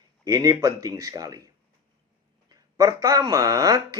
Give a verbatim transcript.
Ini penting sekali. Pertama,